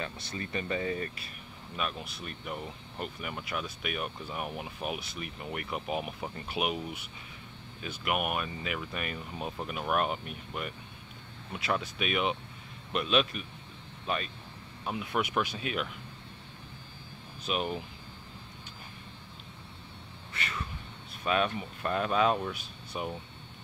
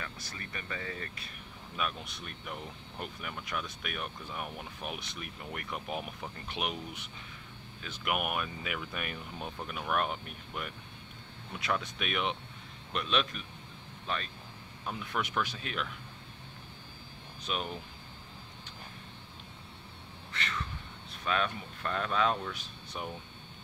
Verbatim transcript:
Got my sleeping bag. I'm not gonna sleep though. Hopefully I'm gonna try to stay up because I don't want to fall asleep and wake up all my fucking clothes is gone and everything. I'm motherfucking gonna rob me, but I'm gonna try to stay up. But luckily, like, I'm the first person here, so whew, it's five five hours. So